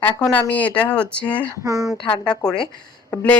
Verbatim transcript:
এখন আমি এটা হচ্ছে ঠান্ডা করে ব্লেন্ড